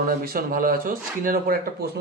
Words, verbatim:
তোমরা ভীষণ ভালো আছো। স্ক্রিনের উপর একটা প্রশ্ন